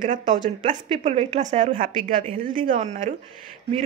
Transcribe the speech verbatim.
దగ్గర thousand plus people weight loss అయ్యారు, హ్యాపీగా హెల్తీగా ఉన్నారు. మీరు